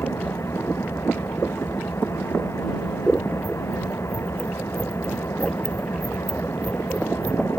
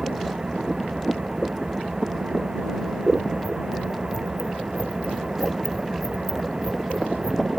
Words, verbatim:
(no speech)